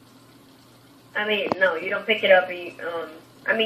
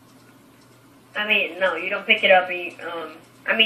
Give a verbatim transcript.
I mean, no, you don't pick it up. And you, um, I mean.